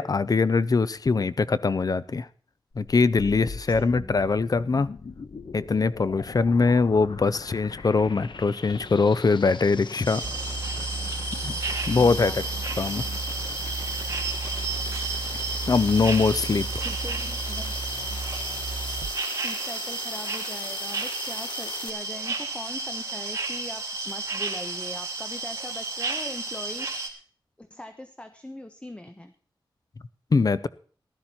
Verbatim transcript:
आधी एनर्जी उसकी वहीं पे ख़त्म हो जाती है, क्योंकि दिल्ली जैसे शहर में ट्रैवल करना, इतने पोल्यूशन में वो बस चेंज करो, मेट्रो चेंज करो, फिर बैटरी रिक्शा, बहुत है काम है। अब नो मोर स्लीप। बिल्कुल भी मतलब स्लीप साइकिल खराब हो जाएगा। बट क्या कर किया जाए, इनको कौन समझाए कि आप मत बुलाइए, आपका भी पैसा बच रहा है और एम्प्लॉय सेटिस्फैक्शन भी उसी में है। मैं तो